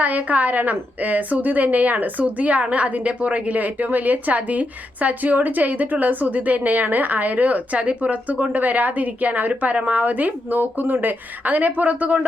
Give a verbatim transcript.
ായ കാരണം സുധി തന്നെയാണ്. സുധിയാണ് അതിന്റെ പുറകിൽ ഏറ്റവും വലിയ ചതി സച്ചിയോട് ചെയ്തിട്ടുള്ളത്. സുധി തന്നെയാണ്. ആ ഒരു ചതി പുറത്തു കൊണ്ടുവരാതിരിക്കാൻ അവർ പരമാവധി നോക്കുന്നുണ്ട്. അങ്ങനെ പുറത്തു കൊണ്ട്